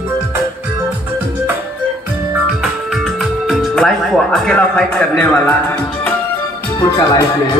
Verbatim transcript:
life को अकेला fight करने वाला उनका लाइफ में